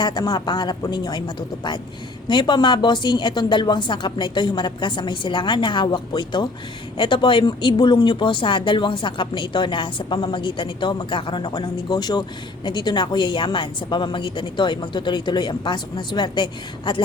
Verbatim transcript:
lahat ang mga pangarap po ninyo ay matutupad. Ngayon po mga bossing, itong dalawang sangkap na ito, humarap ka sa may silangan, nahawak po ito. Ito po, ibulong nyo po sa dalawang sangkap na ito na sa pamamagitan nito, magkakaroon ako ng negosyo na dito na ako yayaman. Sa pamamagitan nito ay magtutuloy-tuloy ang pasok ng swerte at